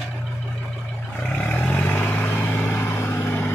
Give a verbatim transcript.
(no speech)